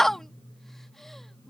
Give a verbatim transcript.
down!